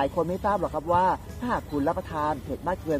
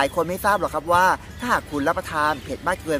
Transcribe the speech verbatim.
หลายคนไม่ทราบหรอกครับว่าถ้าหากคุณรับประทานเผ็ดมากเกิน